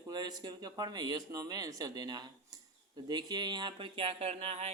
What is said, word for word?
Circular scale के form में, yes no में आंसर देना है। तो देखिए यहाँ पर क्या करना है,